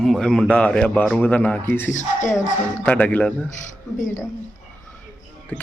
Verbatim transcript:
ਮੁੰਡਾ ਆ ਰਿਹਾ ਬਾਹਰੋਂ, ਇਹਦਾ ਨਾਂ ਕੀ ਸੀ? ਤੁਹਾਡਾ ਕੀ ਲੱਗਦਾ? ਬੇਟਾ।